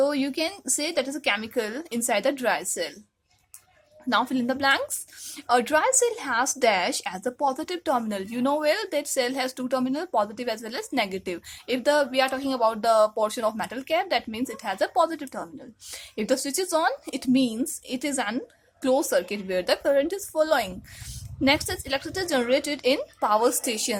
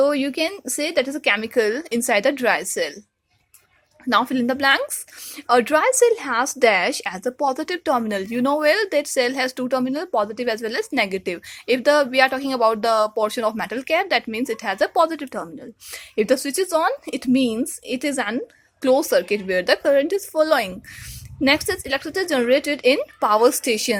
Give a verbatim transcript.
So you can say that is a chemical inside a dry cell. Now fill in the blanks. A dry cell has dash as a positive terminal. You know well that cell has two terminals, positive as well as negative. If the we are talking about the portion of metal cap, that means it has a positive terminal. If the switch is on, it means it is an closed circuit where the current is flowing. Next is electricity generated in power station.